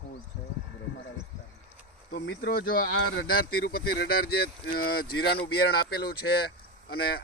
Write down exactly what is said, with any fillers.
તો મિત્રો જો આ રડાર તિરુપતિ રડાર જે જીરાનું બિયારણ આપેલું છે અને